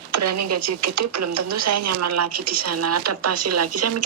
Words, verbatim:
berani gaji gede, belum tentu saya nyaman lagi di sana, adaptasi lagi. Saya